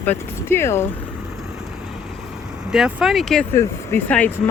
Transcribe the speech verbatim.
but still there are funny cases besides